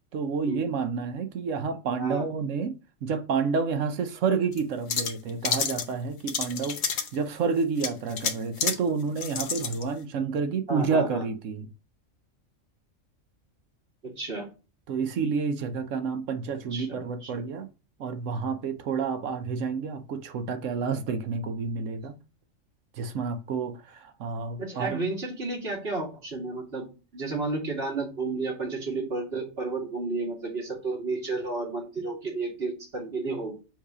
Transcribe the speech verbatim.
तो वो ये मानना है कि यहाँ हाँ। पांडवों ने, जब पांडव यहाँ से स्वर्ग की तरफ गए थे, कहा जाता है कि पांडव जब स्वर्ग की यात्रा कर रहे थे तो उन्होंने यहाँ पे भगवान शंकर की हाँ। पूजा हाँ। हाँ। करी थी। अच्छा। तो इसीलिए इस जगह का नाम पंचाचूली अच्छा। पर्वत पड़ अच्छा। गया। और वहाँ पे थोड़ा आप आगे जाएंगे, आपको छोटा कैलाश देखने को भी मिलेगा, जिसमें आपको आ, अच्छा, पार एडवेंचर के लिए क्या क्या ऑप्शन है मतलब? जैसे मान लो केदारनाथ घूम लिया, पंचचूली पर्वत पर्वत घूम लिए, मतलब ये सब तो नेचर और मंदिरों के लिए, तीर्थ स्थल के लिए हो